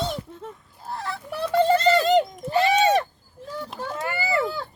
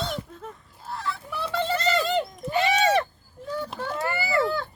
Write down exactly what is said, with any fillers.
Mama, lamig!